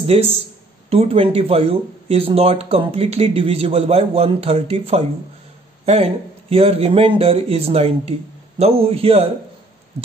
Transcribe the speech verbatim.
this two hundred twenty-five is not completely divisible by one hundred thirty-five, and here remainder is ninety. Now here